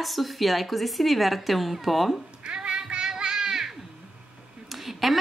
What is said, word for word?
Sofia, dai, così si diverte un po'.